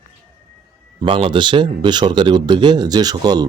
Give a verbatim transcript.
বাংলাদেশে বেসরকারি উদ্যোগে যে সকল